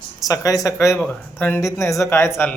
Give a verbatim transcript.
सकाळी सकाळी बघा थंडीत न्यायचं काय चाललं.